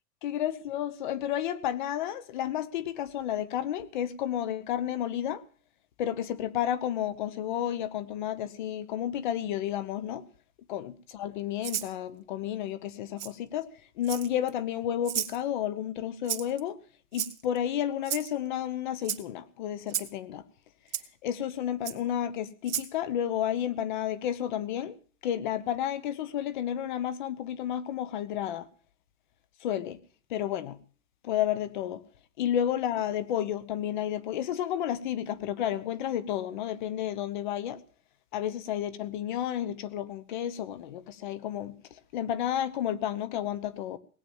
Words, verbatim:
Qué gracioso. En Perú hay empanadas. Las más típicas son la de carne, que es como de carne molida, pero que se prepara como con cebolla, con tomate, así, como un picadillo, digamos, ¿no? Con sal, pimienta, comino, yo qué sé, esas cositas. No lleva también huevo picado o algún trozo de huevo. Y por ahí alguna vez una, una aceituna, puede ser que tenga. Eso es una, empa- una que es típica. Luego hay empanada de queso también, que la empanada de queso suele tener una masa un poquito más como hojaldrada. Suele, pero bueno, puede haber de todo. Y luego la de pollo, también hay de pollo. Esas son como las típicas, pero claro, encuentras de todo, ¿no? Depende de dónde vayas. A veces hay de champiñones, de choclo con queso, bueno, yo qué sé, hay como... La empanada es como el pan, ¿no? Que aguanta todo.